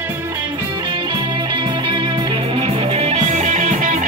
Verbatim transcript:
(no speech)